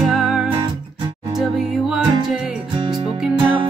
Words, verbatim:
W R J, we've spoken out